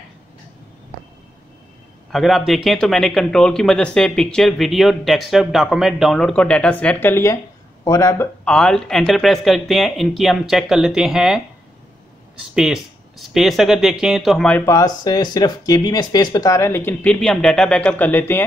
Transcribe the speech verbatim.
अगर आप देखें तो मैंने कंट्रोल की मदद से picture, video, desktop, document, download का डाटा सेलेक्ट कर लिया और अब आल्ट एंटर प्रेस करते हैं। इनकी हम चेक कर लेते हैं स्पेस। स्पेस अगर देखें तो हमारे पास सिर्फ केबी में स्पेस बता रहा है, लेकिन फिर भी हम डाटा बैकअप कर लेते हैं।